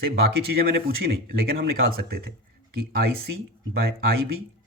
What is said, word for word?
सही, बाकी चीज़ें मैंने पूछी नहीं, लेकिन हम निकाल सकते थे कि आई सी बाय आई बी